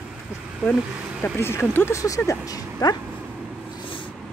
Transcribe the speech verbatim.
Os panos tá precisando toda a sociedade, tá?